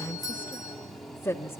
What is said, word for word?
"Fine, sister," said Mister